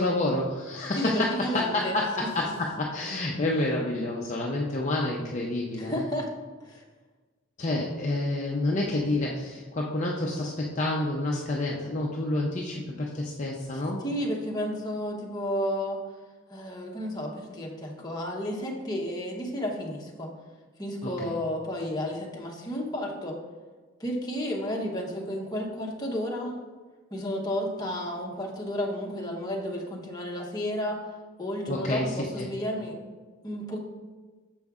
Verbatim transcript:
lavoro. È meraviglioso, la mente umana è incredibile. Cioè, ehm, non è che dire qualcun altro sta aspettando una scadenza, no, tu lo anticipi per te stessa, no? Sì, perché penso tipo, ehm, che ne so, per dirti, ecco, alle sette di sera finisco. Okay. Finisco poi alle sette massimo e un quarto, perché magari penso che in quel quarto d'ora mi sono tolta un quarto d'ora comunque dal magari dover continuare la sera o il giorno Okay, dopo sì, posso sì. svegliarmi un po'